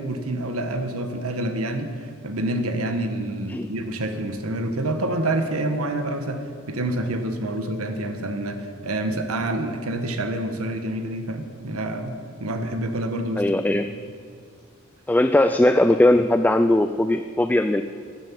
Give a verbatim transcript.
بروتين أو لأ، بس هو في الأغلب يعني بنلجأ يعني للتغيير بشكل مستمر وكده. وطبعًا أنت عارف في أيام معينة بقى مثلًا بتلاقي مثلًا فيها بطاطس مهروسة، بتلاقي فيها مثلًا آآ مسقعة، الأكلات الشعبية المصرية الجميلة دي فاهم؟ آآ الواحد بيحب ياكلها برضه باستمرار. ايوه ايوه. طب انت سمعت قبل كده ان حد عنده فوبيا فوبيا من الحمام؟